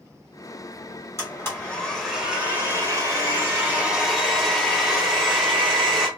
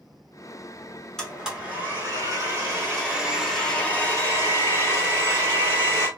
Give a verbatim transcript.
(no speech)